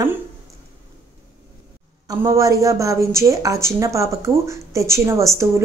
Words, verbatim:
అమ్మవారిగా భావించే ఆ చిన్న పాపకు తెచ్చిన వస్తువులు